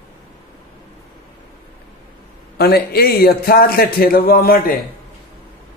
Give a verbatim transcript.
અને એ યથાર્થ ઠેરવવા માટે